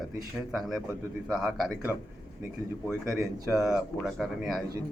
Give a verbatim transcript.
अतिशय चांगल्या पद्धतीचा हा कार्यक्रम निखिलजी पोयकर यांच्या पुढाकाराने आयोजित